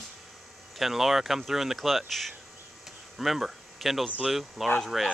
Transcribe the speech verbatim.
Can Laura come through in the clutch? Remember, Kendall's blue, Laura's red.